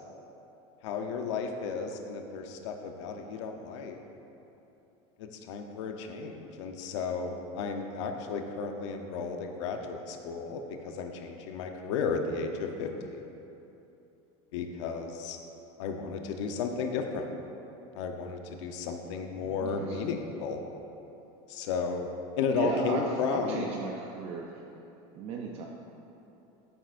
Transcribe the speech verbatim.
how your life is, and if there's stuff about it you don't like, it's time for a change. And so I'm actually currently enrolled in graduate school because I'm changing my career at the age of fifty, because I wanted to do something different. I wanted to do something more meaningful. So, and it all yeah, came I've from changed my career many times.